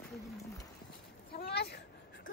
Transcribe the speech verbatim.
장난